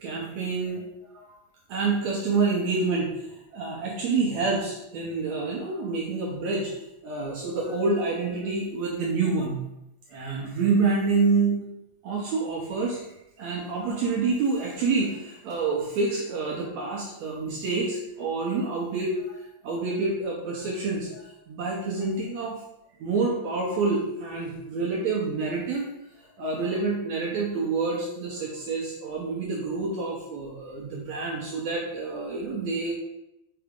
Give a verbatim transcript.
campaign and customer engagement uh, actually helps in uh, you know making a bridge, uh, so the old identity with the new one. And rebranding also offers an opportunity to actually uh, fix uh, the past uh, mistakes or you know outdated outdated uh, perceptions by presenting of more powerful and relative narrative uh, relevant narrative towards the success or maybe the growth of uh, the brand, so that uh, you know they